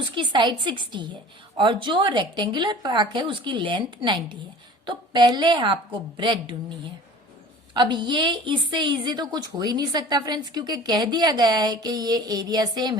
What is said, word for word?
उसकी side sixty है और जो रेक्टेंगुलर पार्ट है उसकी लेंथ नाइन्टी है। तो पहले आपको ब्रेड ढूंढनी है। अब ये इससे इजी तो कुछ हो ही नहीं सकता फ्रेंड्स, क्योंकि कह दिया गया है कि ये एरिया सेम